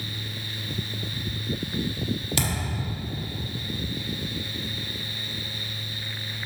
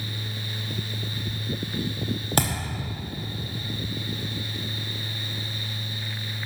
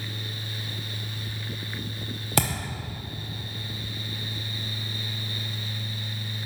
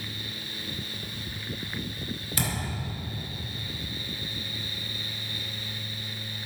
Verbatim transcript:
(no speech)